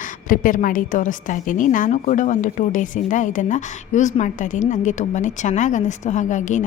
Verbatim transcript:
Prepare ಮಾಡಿ ತೋರಿಸ್ತಾ ಇದ್ದೀನಿ. ನಾನು ಕೂಡ ಒಂದು ಟೂ ಡೇಸಿಂದ ಇದನ್ನು ಯೂಸ್ ಮಾಡ್ತಾ ಇದ್ದೀನಿ. ನನಗೆ ತುಂಬಾ ಚೆನ್ನಾಗಿ ಅನ್ನಿಸ್ತು. ಹಾಗಾಗಿ